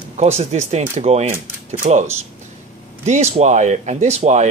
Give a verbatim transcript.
causes this thing to go in, to close. This wire and this wire